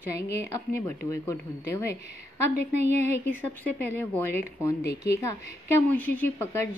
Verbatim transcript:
जाएंगे अपने बटुए को ढूंढते हुए। अब देखना यह है कि सबसे पहले वॉलेट कौन देखेगा। क्या मुंशी जी पकड़